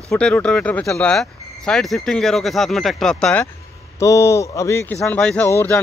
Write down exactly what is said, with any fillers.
फुटे रोटावेटर पे चल रहा है, साइड शिफ्टिंग गेयरों के साथ में ट्रैक्टर आता है। तो अभी किसान भाई से और जान